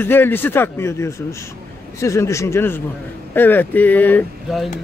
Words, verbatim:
yüzde ellisi takmıyor diyorsunuz. Sizin düşünceniz bu. Evet. E,